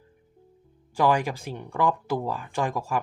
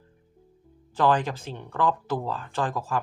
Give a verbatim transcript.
จอยกับสิ่งรอบตัวจอยกับความ